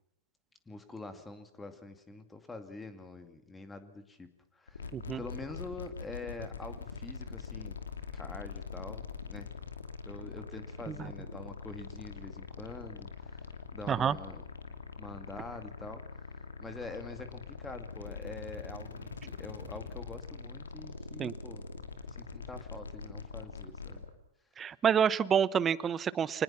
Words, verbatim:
Musculação, musculação em si, não tô fazendo, e nem nada do tipo. Uhum. Pelo menos eu- é algo físico, assim, cardio e tal, né? Eu, eu tento fazer, né? Dar uma corridinha de vez em quando, dar Aham. uma, uma andada e tal. Mas é, é- mas é complicado, pô. É, é algo, muito- é algo que eu gosto muito e que, Sim. pô, sinto muita falta de não fazer, sabe? Mas eu acho bom também quando você consegue